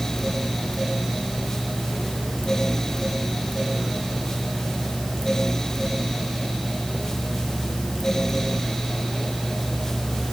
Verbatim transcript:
(no speech)